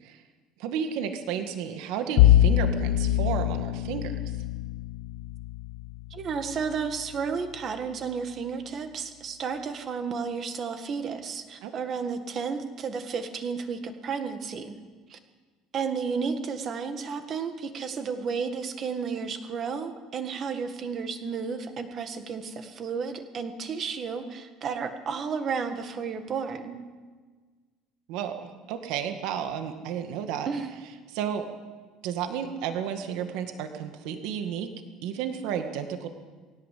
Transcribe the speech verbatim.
Maybe you can explain to me, how do fingerprints form on our fingers? Yeah, so those swirly patterns on your fingertips start to form while you're still a fetus, Oh, around the tenth to the fifteenth week of pregnancy. And the unique designs happen because of the way the skin layers grow and how your fingers move and press against the fluid and tissue that are all around before you're born. whoa. Okay. Wow. Um, I didn't know that. So, does that mean everyone's fingerprints are completely unique, even for identical